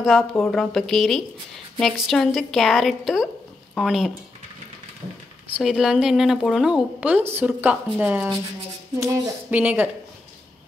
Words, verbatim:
மிளகாய் போடுறோம் இப்போ கீரி. நெக்ஸ்ட் வந்து கேரட்டு, ஆனியன். ஸோ இதில் வந்து என்னென்ன போடணும்னா உப்பு, சுருக்கா, இந்த வினேகர் வினேகர்